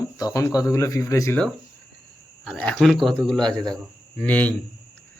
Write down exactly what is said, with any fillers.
তখন কতগুলো পিঁপড়ে ছিল আর এখন কতগুলো আছে দেখো, নেই।